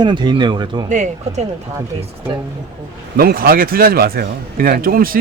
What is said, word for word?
커튼은 돼 있네요. 그래도 네, 커튼은 다 돼 있어요. 너무 과하게 투자하지 마세요. 그냥 조금씩